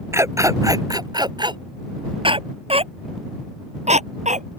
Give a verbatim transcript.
(no speech)